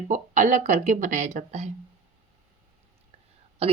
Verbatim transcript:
को अलग करके बनाया जाता है।